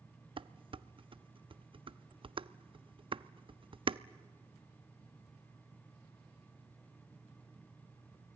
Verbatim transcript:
(no speech)